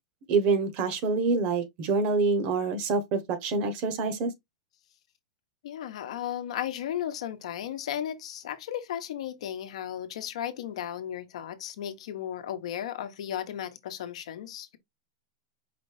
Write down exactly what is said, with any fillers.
even casually, like journaling or self reflection exercises? Yeah, um, I journal sometimes, and it's actually fascinating how just writing down your thoughts make you more aware of the automatic assumptions